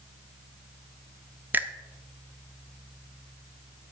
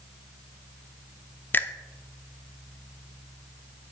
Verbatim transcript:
(no speech)